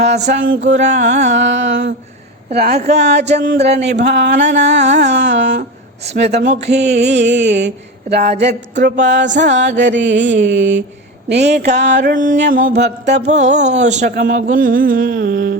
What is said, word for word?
సంకురా రాకాచంద్రనిభాననా స్మితముఖీ రాజత్కృపాసాగరీ నీ కారుణ్యము భక్త పోషకమగున్